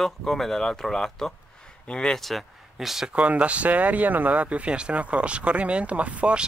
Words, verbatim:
come dall'altro lato. Invece in seconda serie non aveva più finestre a scorrimento, ma forse